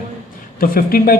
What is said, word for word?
तो fifteen by